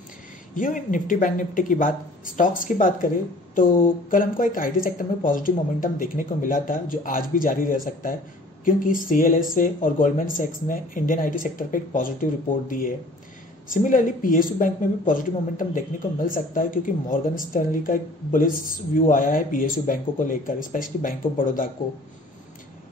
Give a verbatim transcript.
ये Nifty bank Nifty की बात। स्टॉक्स की बात करें तो कल हमको एक आईटी सेक्टर में पॉजिटिव मोमेंटम देखने को मिला था, जो आज भी जारी रह सकता है, क्योंकि सीएलएसए और गोल्डमैन सैक्स ने इंडियन आईटी सेक्टर पे एक पॉजिटिव रिपोर्ट दी है। सिमिलरली पीएसयू बैंक में भी पॉजिटिव मोमेंटम देखने को मिल सकता है, क्योंकि मॉर्गन स्टैनली का एक बुलिश व्यू आया है पीएसयू बैंकों को लेकर, स्पेशली बैंक ऑफ बड़ौदा को।